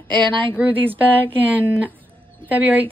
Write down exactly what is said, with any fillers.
And I grew these back in February